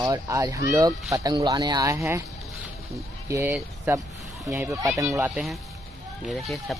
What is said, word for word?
और आज हम लोग पतंग उड़ाने आए हैं। ये सब यहीं पे पतंग उड़ाते हैं। ये देखिए सब